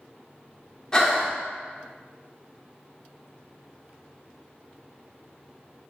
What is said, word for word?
(no speech)